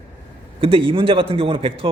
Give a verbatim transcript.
근데 이 문제 같은 경우는 벡터